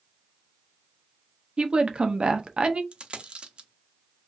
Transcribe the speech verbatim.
He would come back. I mean